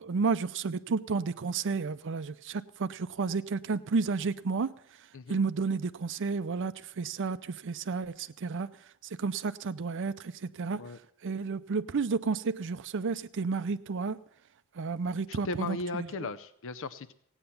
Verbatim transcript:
Moi, je recevais tout le temps des conseils. euh, Voilà, je- chaque fois que je croisais quelqu'un de plus âgé que moi, il Mhm. me donnait des conseils. Voilà, tu fais ça, tu fais ça, et cetera. C'est comme ça que ça doit être, et cetera. Ouais. Et le, le plus de conseils que je recevais, c'était marie-toi, euh, Tu marie-toi t'es pendant que marié à tu... quel âge? Bien sûr, si tu...